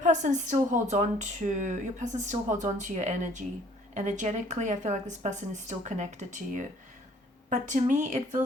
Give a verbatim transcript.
person still holds on to, your person still holds on to your energy. Energetically, I feel like this person is still connected to you. But to me, it feels